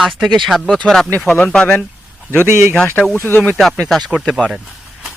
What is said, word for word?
পাঁচ থেকে সাত বছর আপনি ফলন পাবেন যদি এই ঘাসটা উঁচু জমিতে আপনি চাষ করতে পারেন।